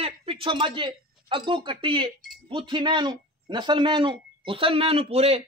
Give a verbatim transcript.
पिछों मज अगों कट्टीए बूथी मैनू नसल मैनू हुसन मैनू पूरे